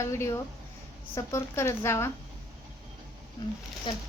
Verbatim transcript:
Video support करत जावा. चल.